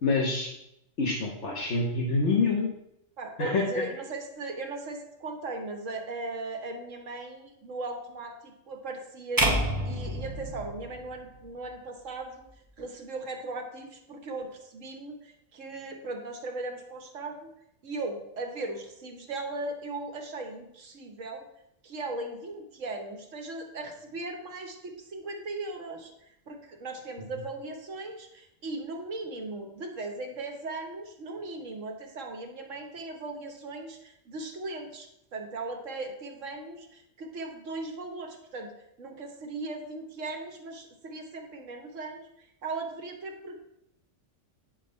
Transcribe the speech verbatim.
Mas isto não faz sentido nenhum. Pá, vou dizer, não sei se te, eu não sei se te contei, mas a, a, a minha mãe no automático aparecia e, e atenção, a minha mãe no ano, no ano passado recebeu retroativos porque eu apercebi-me que, pronto, nós trabalhamos para o Estado e eu, a ver os recibos dela, eu achei impossível que ela em vinte anos esteja a receber mais tipo cinquenta euros, porque nós temos avaliações e no mínimo de dez em dez anos, no mínimo, atenção, e a minha mãe tem avaliações de excelentes, portanto ela te, teve anos que teve dois valores, portanto nunca seria vinte anos, mas seria sempre em menos anos, ela deveria ter,